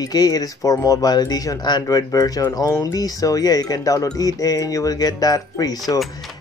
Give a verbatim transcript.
It is for mobile edition Android version only, so yeah, you can download it and you will get that free. So